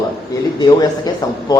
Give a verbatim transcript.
Ele deu essa questão.